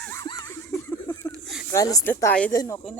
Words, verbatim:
Kalis na tayo doon, okay na.